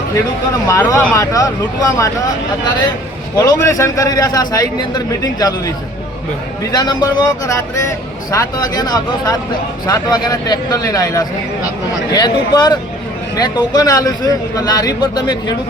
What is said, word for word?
ખેડૂતોને મારવા માટે, લૂંટવા માટે અત્યારે કોલોબરેશન કરી રહ્યા છે. આ સાઈડની અંદર મિટિંગ ચાલુ રહી છે. બીજા નંબરમાં કે રાત્રે સાત વાગ્યાના અગાઉ સાત સાત વાગ્યાના ટ્રેક્ટર લઈને આવેલા છે. હેત ઉપર મેં ટોકન આપ્યું છે કે લારી પર તમે ખેડૂત